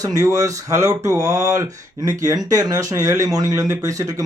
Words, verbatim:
some viewers, hello to all. இன்னைக்கு entire national early மார்னிங்லேருந்து பேசிட்டு இருக்கு